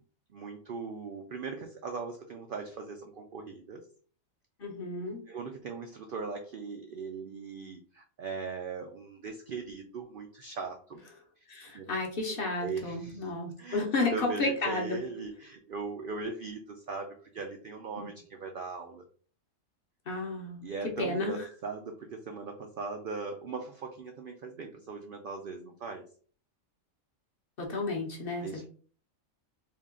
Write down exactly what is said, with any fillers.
Muito primeiro que as as aulas que eu tenho vontade de fazer são concorridas. Uhum. Segundo que tem um instrutor lá que ele é um desquerido, muito chato. Ai, que chato. Nossa, é Quando eu vejo complicado. ele, eu eu evito, sabe, porque ali tem o nome de quem vai dar aula. Ah, E é que tão pena. engraçado, porque semana passada uma fofoquinha também faz bem para saúde mental às vezes, não faz? Totalmente, né, você